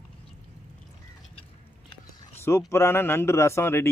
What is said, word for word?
சூப்பரான நண்டு ரசம் ரெடி.